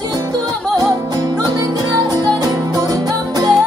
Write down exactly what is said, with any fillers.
sin tu amor no te creas tan importante.